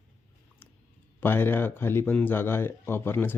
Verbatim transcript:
पायऱ्या खाली पण जागा आहे वापरण्यासाठी.